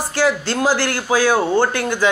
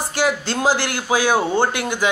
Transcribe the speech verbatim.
దిమ్మ తిరిగిపోయే ఓటింగ్